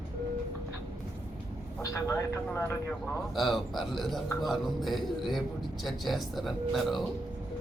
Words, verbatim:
పర్లేదు, బాగుంది. రేపు డిశ్చార్జ్ చేస్తారంటున్నారు.